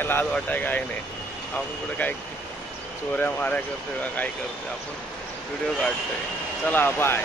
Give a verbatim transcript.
लाज वाटाय काही नाही, आपण कुठे काही चोऱ्या माऱ्या करतोय का काय करतोय, आपण व्हिडिओ काढतोय. चला बाय.